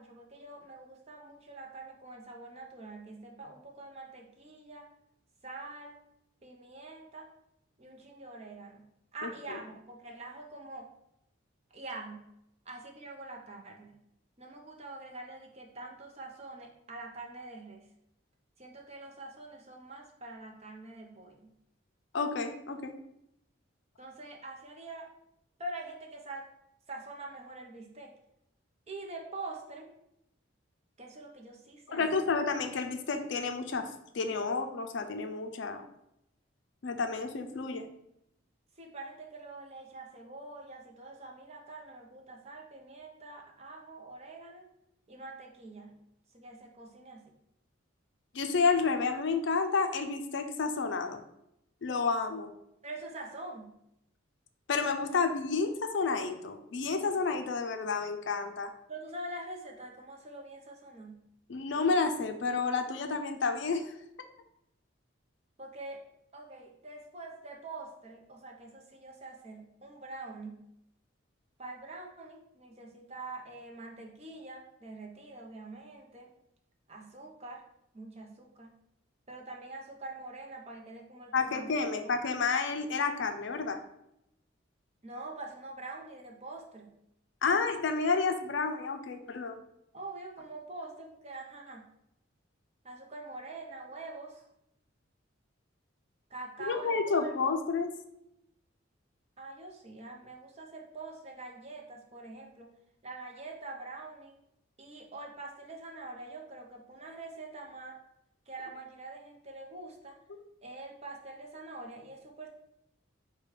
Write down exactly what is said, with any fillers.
Porque yo me gusta mucho la carne con el sabor natural, que sepa un poco de mantequilla, sal, pimienta y un chin de orégano. Ah, y ajo, porque el ajo es como... y ajo. Así que yo hago la carne. No me gusta agregarle de que tantos sazones a la carne de res. Siento que los sazones son más para la carne de pollo. Ok, ok. Entonces, así haría... Pero hay gente que sa sazona mejor el bistec. Y de postre, que eso es lo que yo sí sé. Porque tú sabes también que el bistec tiene muchas, tiene horno, o sea, tiene mucha, o sea, también eso influye. Sí, para gente que luego le echa cebollas y todo eso. A mí la carne me gusta sal, pimienta, ajo, orégano y mantequilla. Así que se cocine así. Yo soy al revés, a mí me encanta el bistec sazonado. Lo amo. Pero eso es sazón. Pero me gusta bien sazonadito, bien sazonadito, de verdad, me encanta. ¿Pero tú sabes la receta de cómo hacerlo bien sazonado? No me la sé, pero la tuya también está bien. Porque, ok, después de postre, o sea que eso sí yo sé hacer, un brownie. Para el brownie necesita eh, mantequilla derretida, obviamente, azúcar, mucha azúcar, pero también azúcar morena para que quede como el... Para que queme, para quemar el, la carne, ¿verdad? No, para hacer unos brownies de postre. Ah, y también harías brownie, ok, perdón. Obvio, como postre, porque ajá, azúcar morena, huevos, cacao. ¿No he hecho postres? Ah, yo sí, ah, me gusta hacer postres, galletas, por ejemplo. La galleta, brownie y o el pastel de zanahoria. Yo creo que una receta más que a la mayoría de gente le gusta es el pastel de zanahoria y es súper